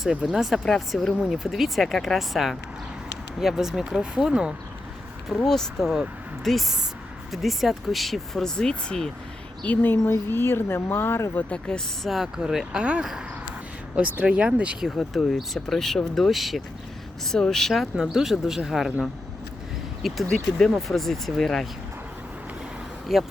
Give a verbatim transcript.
себе. На заправці в Румунії. Подивіться, яка краса. Я без мікрофону. Просто десь п'ятдесят кущів форзиції і неймовірне марево таке сакури. Ах! Ось трояндочки готуються. Пройшов дощик. Все ошатно, дуже-дуже гарно. І туди підемо в форзицієвий рай. Я